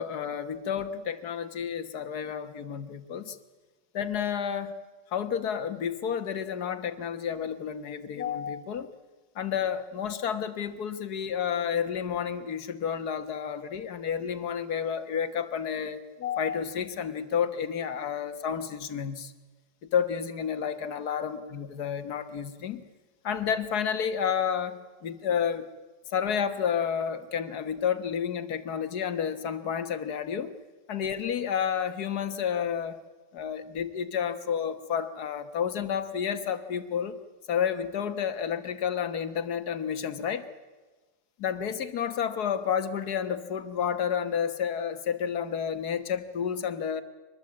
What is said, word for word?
uh, without technology survival of human peoples, then uh, how to the before there is a non technology available in every human people, and uh, most of the peoples we uh, early morning you should learn all the already, and early morning we wa- wake up and uh, five to six and without any uh, sounds instruments, without using any like an alarm, and the not using, and then finally uh, with uh, survey of the can uh, without living in technology, and uh, some points I will add you, and early uh, humans uh, uh, did it uh, for for uh, thousands of years of people survive without uh, electrical and internet and machines, right? The basic notes of uh, possibility and food, water, and uh, se- uh, settle and uh, nature tools and uh,